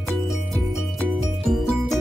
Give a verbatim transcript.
(no speech)